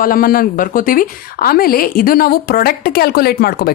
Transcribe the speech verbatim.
ಕಾಲಮನ್ನು ಬರ್ಕೋತೀವಿ. ಆಮೇಲೆ ಇದು ನಾವು ಪ್ರಾಡಕ್ಟ್ ಕ್ಯಾಲ್ಕುಲೇಟ್ ಮಾಡ್ಕೋಬೇಕು.